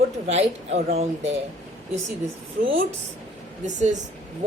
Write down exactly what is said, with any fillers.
put right or wrong there. You see this fruits. This is